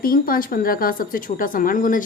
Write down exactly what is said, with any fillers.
तीन पाँच पंद्रह का सबसे छोटा समान गुणज